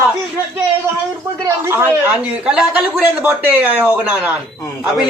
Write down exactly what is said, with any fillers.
Sige, sige, ko hangir po gren sige. Anjir, kala kala pura na bote ay ho kananan. Abi